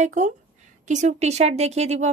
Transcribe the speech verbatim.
কিছু T shirt দেখিয়ে দিব